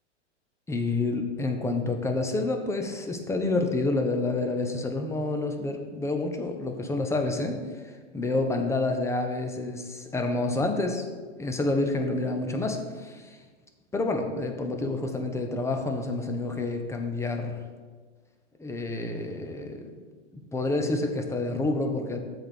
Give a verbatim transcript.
Y en cuanto acá a la selva, pues está divertido, la verdad, ver a veces a los monos, ver- veo mucho lo que son las aves, ¿eh? Veo bandadas de aves, es hermoso. Antes en Selva Virgen lo miraba mucho más, pero bueno, eh, por motivos justamente de trabajo nos hemos tenido que cambiar, eh, podría decirse que hasta de rubro, porque